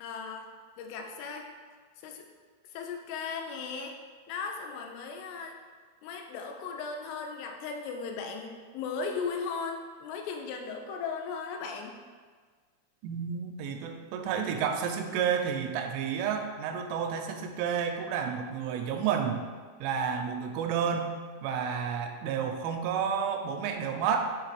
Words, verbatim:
À, được gặp Sasuke nè. Đó, xong rồi mới mới đỡ cô đơn hơn, gặp thêm nhiều người bạn mới vui hơn, mới dần dần đỡ cô đơn hơn đó bạn. Thì tôi tôi thấy thì gặp Sasuke thì tại vì á, Naruto thấy Sasuke cũng là một người giống mình, là một người cô đơn và đều không có bố mẹ đều mất,